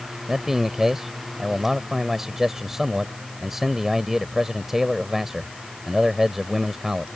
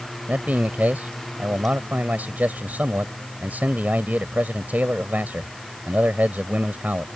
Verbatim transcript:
That being the case, I will modify my suggestion somewhat and send the idea to President Taylor of Vassar and other heads of women's colleges.